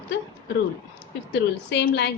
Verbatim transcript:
fifth rule. Fifth rule, same like